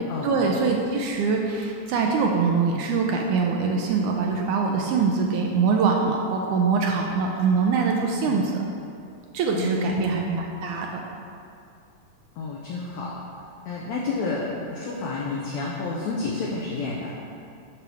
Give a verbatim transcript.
对，所以其实在这个过程中也是有改变我的一个性格吧，就是把我的性子给磨软了，包括磨长了，能耐得住性子，这个其实改变还是蛮大的。哦，真好。呃，那这个书法你前后从几岁开始练的？